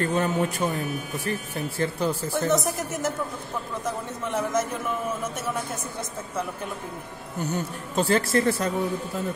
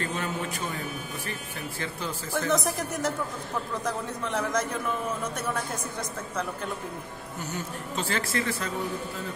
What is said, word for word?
Figura mucho en, pues sí, en ciertos escenas. Pues no sé qué entiende por, por protagonismo, la verdad yo no, no tengo nada que decir respecto a lo que él opine. Uh-huh. ¿Considera que sí hay rezago, diputada?